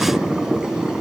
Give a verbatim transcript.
(no speech)